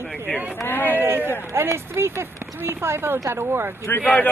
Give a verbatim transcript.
Thank you. Thank you. And it's three five zero dot org.